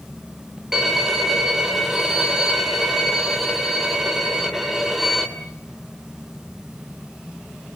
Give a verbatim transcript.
(no speech)